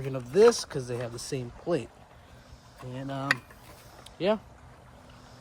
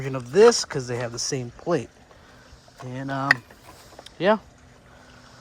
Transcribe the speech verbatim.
of this because they have the same plate. And um, yeah,